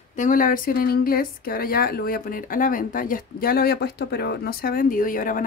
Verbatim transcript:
Tengo la versión en inglés, que ahora ya lo voy a poner a la venta. Ya, ya lo había puesto, pero no se ha vendido y ahora van